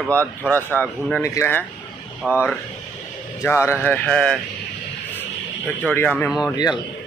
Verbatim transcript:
बाद थोड़ा सा घूमने निकले हैं और जा रहे हैं विक्टोरिया मेमोरियल।